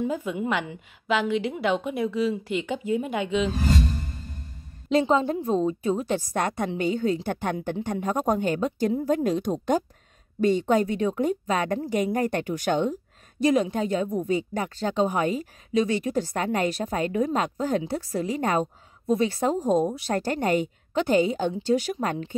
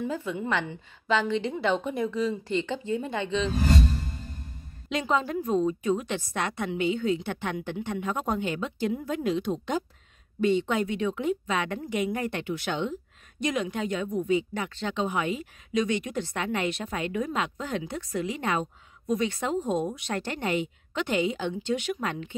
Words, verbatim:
mới vững mạnh và người đứng đầu có nêu gương thì cấp dưới mới noi gương. Liên quan đến vụ chủ tịch xã Thành Mỹ, huyện Thạch Thành, tỉnh Thanh Hóa có quan hệ bất chính với nữ thuộc cấp, bị quay video clip và đánh ghen ngay tại trụ sở. Dư luận theo dõi vụ việc đặt ra câu hỏi, liệu vị chủ tịch xã này sẽ phải đối mặt với hình thức xử lý nào? Vụ việc xấu hổ, sai trái này có thể ẩn chứa sức mạnh khi